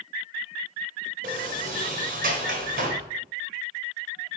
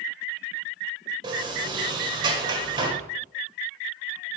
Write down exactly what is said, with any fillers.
(no speech)